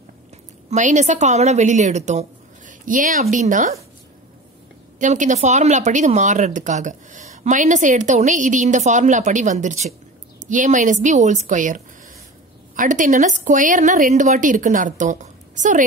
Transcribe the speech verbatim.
மைனஸா காமனா வெளியில எடுத்தோம். ஏன் அப்படின்னா நமக்கு இந்த ஃபார்முலா படி இது மாறுறதுக்காக. மைனஸ் எடுத்த உடனே இது இந்த ஃபார்முலா படி வந்துருச்சு, ஏ மைனஸ் பி ஹோல் ஸ்கொயர். அடுத்து என்னன்னா ஸ்கொயர்னா ரெண்டு வாட்டி இருக்குன்னு அர்த்தம். ஸோ